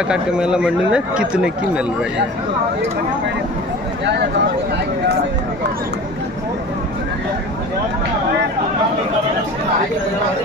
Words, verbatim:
काट के मेला मंडी में कितने की मिल रही है।